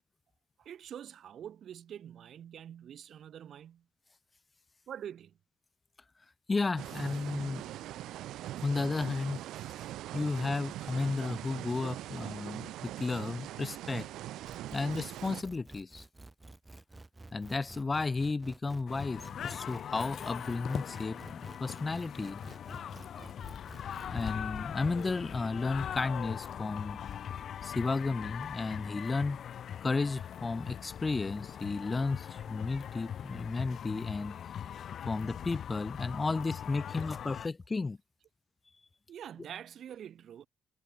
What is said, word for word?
It shows how a twisted mind can twist another mind. What do you think? Yeah, and on the other hand, you have Amendra who grew up uh, with love, respect, and responsibilities, and that's why he become wise. So how upbringing shape personality, and Amendra uh, learned kindness from Sivagami, and he learned courage from experience. He learns humility, humanity, and from the people, and all this make him a perfect king. Yeah, that's really true.